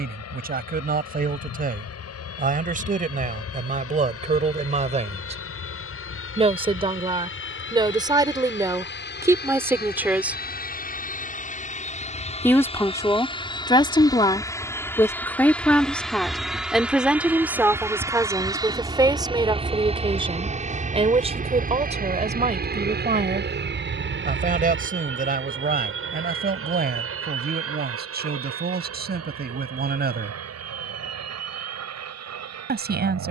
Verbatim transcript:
which I could not fail to tell you. I understood it now, and my blood curdled in my veins. No, said Danglars. No, decidedly no. Keep my signatures. He was punctual, dressed in black, with crape round his hat, and presented himself at his cousin's with a face made up for the occasion, and which he could alter as might be required. I found out soon that I was right, and I felt glad, for you at once showed the fullest sympathy with one another. Yes, he answered.